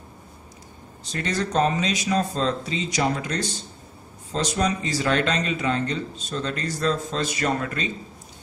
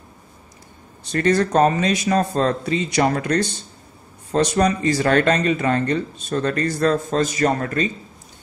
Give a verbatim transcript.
So it is a combination of uh, three geometries. First one is right angle triangle, so that is the first geometry.